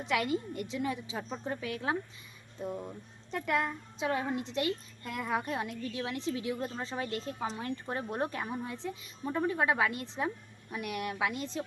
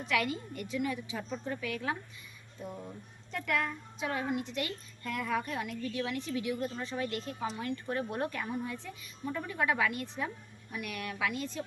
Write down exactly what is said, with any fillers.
চাইনি, এর জন্য হয়তো ঝটপট করে পেরে গেলাম। তো টাটা, চলো এখন নিচে যাই, ফ্যানের হাওয়া খাই। অনেক ভিডিও বানিয়েছি, ভিডিওগুলো তোমরা সবাই দেখে কমেন্ট করে বলো কেমন হয়েছে। মোটামুটি কটা বানিয়েছিলাম, মানে বানিয়েছি